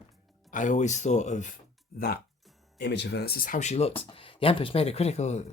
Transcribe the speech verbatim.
I always thought of that image of her. This is how she looks. The Empress made a critical